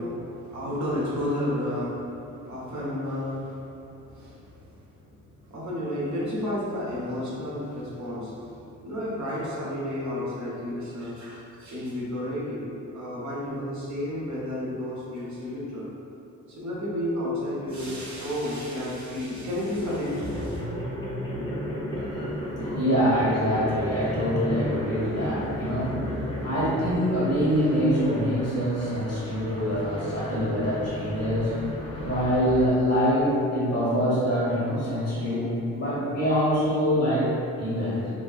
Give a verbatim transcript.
outdoor exposure uh, often uh, often you know intensifies the emotional response. You know, a bright sunny day outside feels uh, invigorating, uh, while you know the same weather indoors feels neutral. Similarly, being outside during a storm can be can be challenging. Yeah, exactly. I totally agree with that. You know, I think uh, being in nature makes us sensitive to uh, subtle weather changes, while uh, life it buffers that you know sensitivity, but may also like deepens.